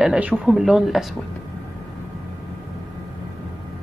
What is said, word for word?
أنا أشوفهم اللون الأسود.